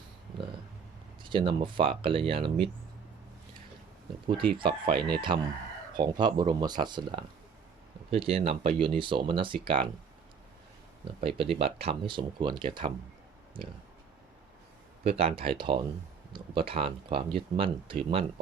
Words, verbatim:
นะที่จะนำมาฝากกัลยาณมิตรผู้ที่ฝักใฝ่ในธรรมของพระบรมศาสดาเพื่อจะนำไปโยนิโสมนสิการไปปฏิบัติธรรมให้สมควรแก่ธรรมเพื่อการถ่ายถอนอุปทานความยึดมั่นถือมั่น